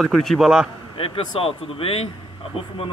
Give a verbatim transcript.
de Curitiba lá. E aí pessoal, tudo bem? A Bufo mandou